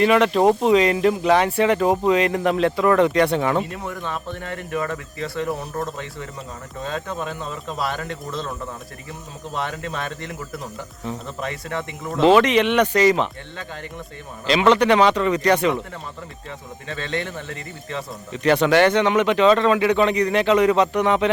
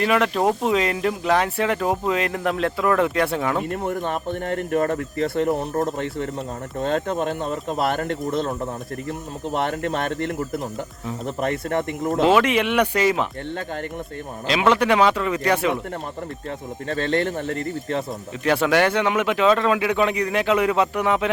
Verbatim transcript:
ഇതിനോടെ top വേരിയന്റും ഗ്ലാൻസിയുടെ top വേരിയന്റും തമ്മിൽ എത്ര രൂപയുടെ വ്യത്യാസം കാണും? മിനിമം ഒരു നാൽപ്പതിനായിരം രൂപയുടെ വ്യത്യാസം ഓൺ റോഡ് പ്രൈസ് വരുമ്പോൾ കാണും. ടൊയോറ്റോ പറയുന്ന അവർക്ക് വാറണ്ടി കൂടുതലുണ്ടെന്നാണ്. ശരിക്കും നമുക്ക് വാറണ്ടി മാരുതിയിലും കിട്ടുന്നുണ്ട്. അത് പ്രൈസിനകത്ത് ഇൻക്ലൂഡ്. ബോഡി എല്ലാം സെയിമാ, എല്ലാ കാര്യങ്ങളും സെയിം ആണ്. എംബ്ലത്തിന്റെ മാത്രം വ്യത്യാസമുള്ളൂ. മാത്രം വ്യത്യാസമുള്ളൂ. പിന്നെ വിലയിൽ നല്ല രീതിയിൽ വ്യത്യാസമുണ്ട് വ്യത്യാസമുണ്ട് ഏകദേശം നമ്മളിപ്പോൾ ടൊയോറ്റ വണ്ടി എടുക്കുകയാണെങ്കിൽ ഇതിനേക്കാൾ ഒരു പത്ത് നാൽപ്പത്